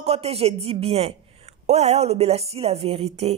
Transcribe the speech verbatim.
côté je dis bien. Oh là là, le bela si la vérité.